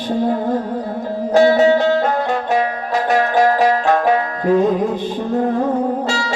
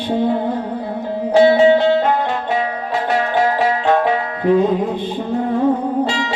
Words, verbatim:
Krishna